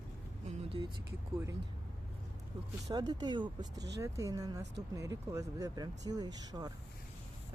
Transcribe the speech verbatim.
Ну, дивіться, який корінь. Ви посадите його, пострижете, і на наступний рік у вас буде прям цілий шар.